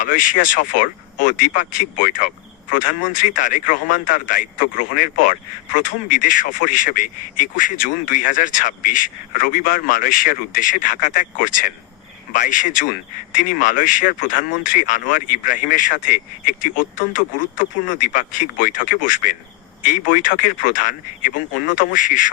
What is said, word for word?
Malaysia সফর ও দ্বিপাক্ষিক বৈঠক। প্রধানমন্ত্রী তারেক রহমান তার দায়িত্ব গ্রহণের পর প্রথম বিদেশ সফর হিসেবে একুশে জুন দুই হাজার ছাব্বিশ রবিবার মালয়েশিয়ার উদ্দেশ্যে ঢাকা ত্যাগ করছেন। বাইশে জুন তিনি মালয়েশিয়ার প্রধানমন্ত্রী আনোয়ার ইব্রাহিমের সাথে একটি অত্যন্ত গুরুত্বপূর্ণ দ্বিপাক্ষিক বৈঠকে বসবেন। এই বৈঠকের প্রধান এবং অন্যতম শীর্ষ